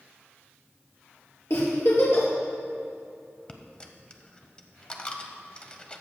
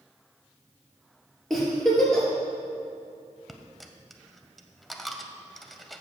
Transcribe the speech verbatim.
(no speech)